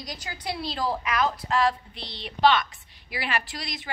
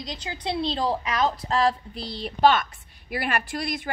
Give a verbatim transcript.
You get your tin needle out of the box. You're going to have two of these